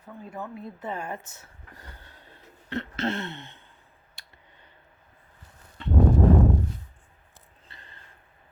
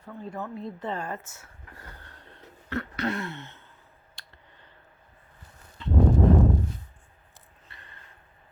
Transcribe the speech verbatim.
And we don't need that.